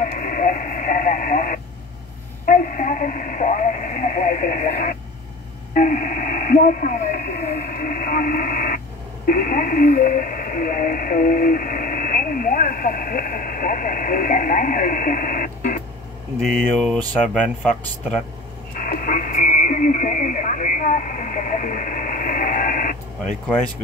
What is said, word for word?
More power to those um exactly yeah, so any more from triple seven, eight and nine urgent. D U seven Foxtrot. Likewise.